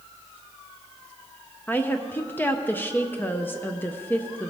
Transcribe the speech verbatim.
I have picked out the shakos of the fifth